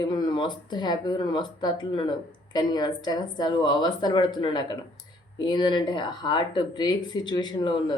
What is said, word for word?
మస్తు హ్యాపీగా ఉన్నాడు, మస్తు అట్లున్నాడు. కానీ అష్ట కష్టాలు అవస్థలు పడుతున్నాడు అక్కడ. ఏంటంటే హార్ట్ బ్రేక్ సిచ్యువేషన్లో ఉన్నాడు.